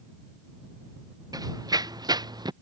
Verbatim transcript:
(no speech)